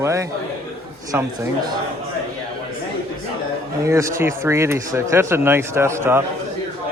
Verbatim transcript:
way. Some things. U S T three eighty-six. That's a nice desktop.